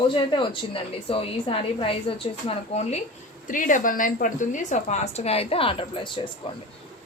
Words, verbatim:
Blouse అయితే వచ్చిందండి. So ఈ సారీ ప్రైస్ వచ్చేసి మనకు ఓన్లీ త్రీ డబల్ నైన్ పడుతుంది. సో ఫాస్ట్గా అయితే ఆర్డర్ ప్లేస్ చేసుకోండి.